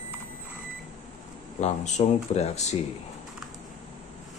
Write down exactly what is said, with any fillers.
langsung bereaksi.